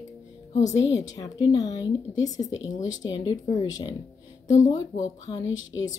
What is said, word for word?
Hosea chapter nine, this is the English Standard Version. The Lord will punish Israel.